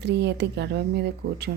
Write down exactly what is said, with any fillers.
స్త్రీ అయితే గడవ మీద కూర్చొని